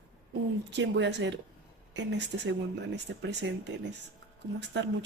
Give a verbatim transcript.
un quién voy a ser en este segundo, en este presente, en es, como estar mucho